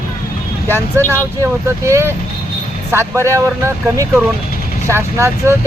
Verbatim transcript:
त्यांचं नाव जे होतं ते सातबाऱ्यावरनं कमी करून शासनाचं